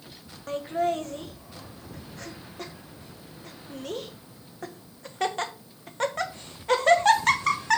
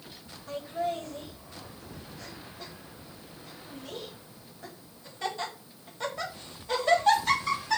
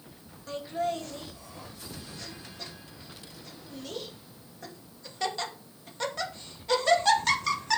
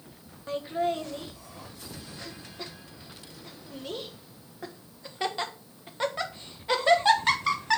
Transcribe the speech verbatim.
Are you crazy? Me?